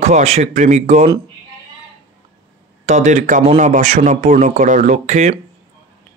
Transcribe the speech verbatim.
আশেক প্রেমিকগণ তাদের কামনা বাসনা পূর্ণ করার লক্ষ্যে